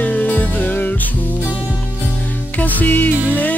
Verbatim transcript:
del sur, casi le